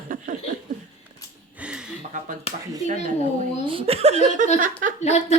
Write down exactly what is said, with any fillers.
Makapagpakita na mo eh. Lahat na, lahat na